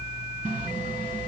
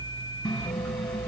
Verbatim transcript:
(no speech)